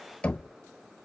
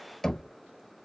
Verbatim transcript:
(no speech)